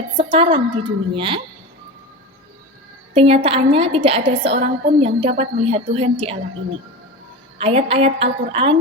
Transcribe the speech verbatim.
sekarang di dunia, kenyataannya tidak ada seorang pun yang dapat melihat Tuhan di alam ini. Ayat-ayat Al-Quran